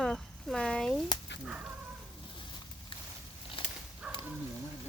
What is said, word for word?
ไหม